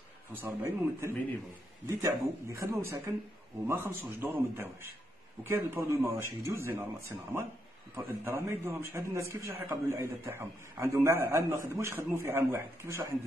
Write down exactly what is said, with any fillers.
خمسة وأربعين ممثل مينيموم اللي تعبوا اللي خدموا مساكن وما خلصوش دورهم الدواش. وكاين البرودوي ما راهش يجوز زي نورمال سي نورمال الدراهم ما يدوهمش. هاد الناس كيفاش راح يقابلوا العائله تاعهم عندهم مع عام ما خدموش خدموا في عام واحد كيفاش راح